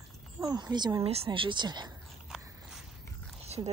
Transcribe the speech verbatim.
Ну, видимо, местные жители. Сюда